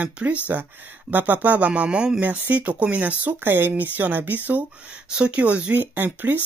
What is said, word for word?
En plus, ba papa ba maman, merci to komi na suka ya émission na biso, soki ozwi un plus